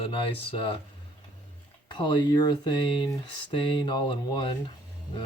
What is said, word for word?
A nice uh, polyurethane stain all in one.